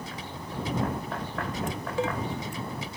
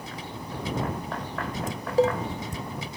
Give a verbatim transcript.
(no speech)